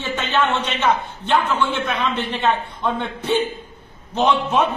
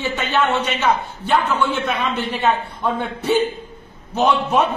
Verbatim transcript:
ये तैयार हो जाएगा या आपको ये पैगाम भेजने का है। और मैं फिर बहुत बहुत